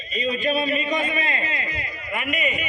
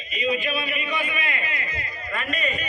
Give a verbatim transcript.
ఈ ఉద్యమం మీకోసమే రండి.